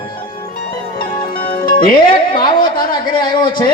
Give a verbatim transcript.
એક ભાવો તારા ઘરે આવ્યો છે